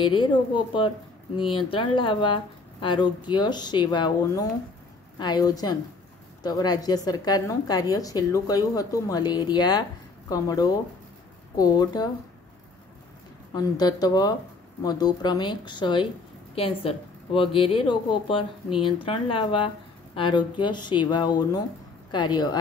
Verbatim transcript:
ઘેરે રોગો પર નિયંત્રણ લાવવા આરોગ્ય સેવાઓનું આયોજન. તો રાજ્ય સરકારનું કાર્ય છેલ્લું કયું હતું? મલેરિયા, કમળો, કોઢ, અંધત્વ, મધુપ્રમેહ, ક્ષય, કેન્સર વગેરે રોગો પર નિયંત્રણ લાવવા આરોગ્ય સેવાઓનું કાર્ય.